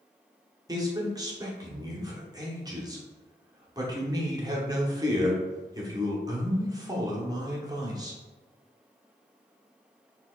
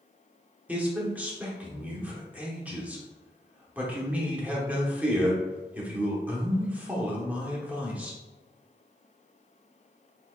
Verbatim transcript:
He's been expecting you for ages, but you need have no fear if you will only follow my advice.